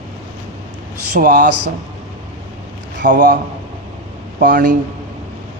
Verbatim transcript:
ਸਵਾਸ, ਹਵਾ, ਪਾਣੀ,